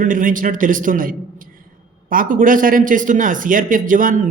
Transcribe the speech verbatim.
నిర్వహించినట్టు తెలుస్తున్నాయి. పాక్ గూఢాచార్యం చేస్తున్న సిఆర్పిఎఫ్ జవాన్